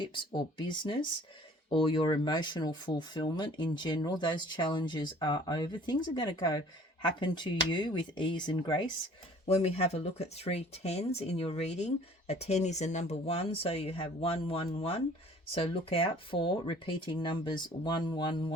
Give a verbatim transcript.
or business or your emotional fulfillment in general. Those challenges are over. Things are going to go happen to you with ease and grace. When we have a look at three tens in your reading, a ten is a number one, so you have one one one. So look out for repeating numbers one one one.